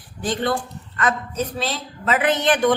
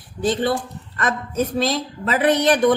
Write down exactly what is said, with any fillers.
देख लो अब इसमें बढ़ रही है दो